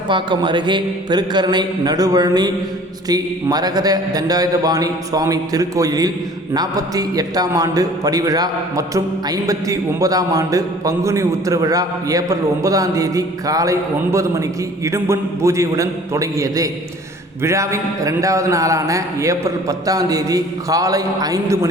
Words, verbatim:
பாக்கம் அருகே பெருக்கரணை நடுவழனி ஸ்ரீ மரகத தண்டாயுதபாணி சுவாமி திருக்கோயிலில் நாற்பத்தி எட்டாம் ஆண்டு படிவிழா மற்றும் ஐம்பத்தி ஒன்பதாம் ஆண்டு பங்குனி உத்திரவிழா ஏப்ரல் ஒன்பதாம் தேதி காலை ஒன்பது மணிக்கு இடும்பன் பூஜையுடன் தொடங்கியது. விழாவின் இரண்டாவது நாளான ஏப்ரல் பத்தாம் தேதி காலை ஐந்து மணி